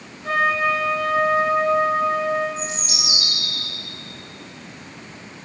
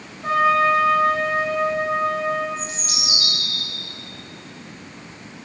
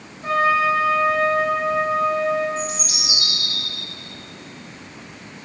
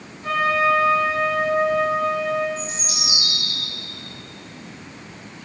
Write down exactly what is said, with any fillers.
(no speech)